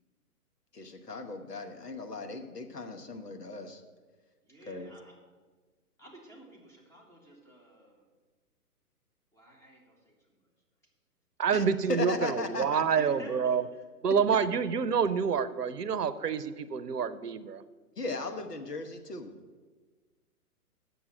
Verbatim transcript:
Yeah, Chicago got it. I ain't gonna lie, they they kind of similar to us. Yeah, I, I be telling people Chicago just uh. Well, I, I ain't gonna say too much. I haven't been to New York in a while, bro. But Lamar, you you know Newark, bro. You know how crazy people in Newark be, bro. Yeah, I lived in Jersey too.